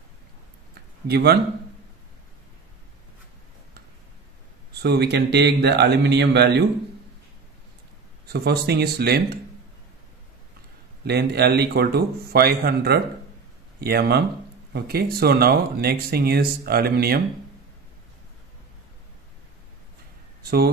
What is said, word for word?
given. So we can take the aluminium value. So first thing is length. Length L equal to five hundred millimeters. Okay, so now next thing is aluminium. So